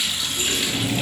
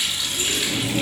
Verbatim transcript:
(no speech)